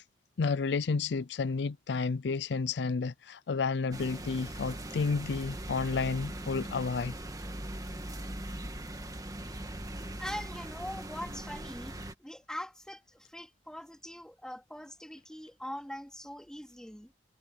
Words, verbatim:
Now, relationships and need time, patience, and vulnerability, or think the online will avoid. And you know what's funny? We accept fake positive uh, positivity online so easily.